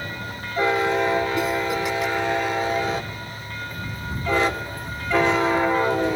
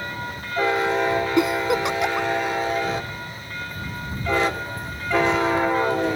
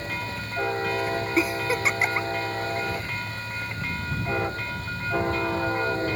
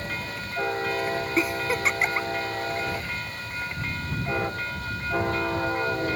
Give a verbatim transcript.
(no speech)